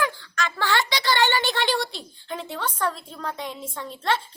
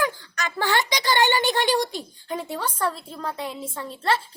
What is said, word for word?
आत्महत्या करायला निघाली होती आणि तेव्हा सावित्री माता यांनी सांगितलं